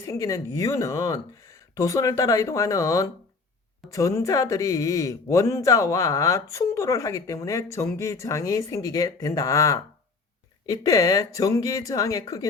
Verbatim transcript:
생기는 이유는 도선을 따라 이동하는 전자들이 원자와 충돌을 하기 때문에 전기저항이 생기게 된다. 이때 전기저항의 크기는